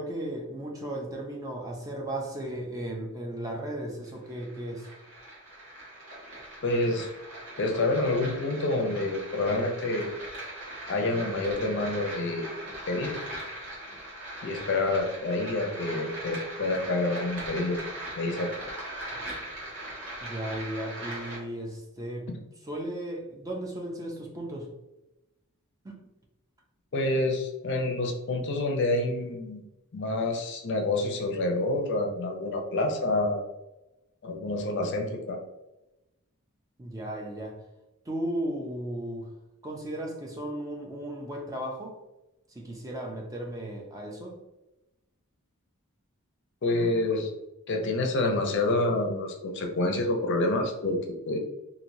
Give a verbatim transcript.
que mucho el término hacer base en, en las redes, ¿eso qué, qué es? Pues estar en algún punto donde probablemente haya una mayor demanda de pedidos y esperar ahí a que, que pueda caer algún pedido de Isaac. Ya, ya, y este, suele, ¿dónde suelen ser estos puntos? Pues en los puntos donde hay más negocios alrededor, en alguna plaza, alguna zona céntrica. Ya, ya, ya. ¿Tú consideras que son un, un buen trabajo? Si quisiera meterme a eso. Pues te tienes a demasiadas consecuencias o problemas porque pues,